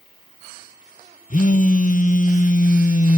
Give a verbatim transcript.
Hmm.